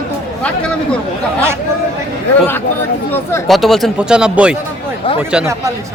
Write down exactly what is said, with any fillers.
কত বলছেন? পঁচানব্বই। পঁচানব্বই